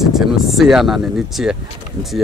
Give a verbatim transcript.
titenu se ya na ne tie nti